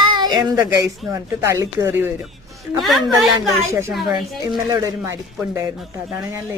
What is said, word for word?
എന്താ ഗൈസ് എന്ന് പറഞ്ഞിട്ട് തള്ളി കയറി വരും. അപ്പൊ എന്തെല്ലാം വിശേഷം ഫ്രണ്ട്സ്, ഇന്നലെ ഇവിടെ ഒരു മരിപ്പുണ്ടായിരുന്നു കേട്ടോ. അതാണ് ഞാൻ